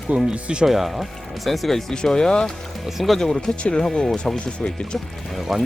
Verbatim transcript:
조금 있으셔야, 센스가 있으셔야 순간적으로 캐치를 하고 잡으실 수가 있겠죠. 완